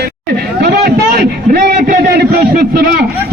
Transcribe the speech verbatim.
ప్రశ్నిస్తున్నా